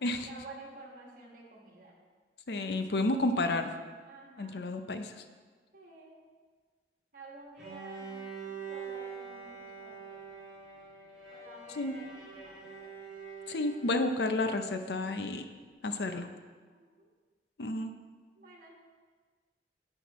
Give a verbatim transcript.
una buena información de comida. Sí, pudimos comparar entre los dos Ajá, países. sí. Algún día podremos hacerlo. Podamos Sí, recrearlo. sí, voy a buscar la receta y hacerlo. Ujú. Ujú. Bueno.